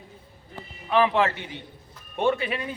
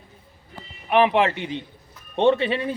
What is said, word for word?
ਆਮ party ਦੀ, ਹੋਰ ਕਿਸੇ ਨੇ ਨਹੀਂ